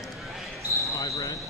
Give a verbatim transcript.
Five red.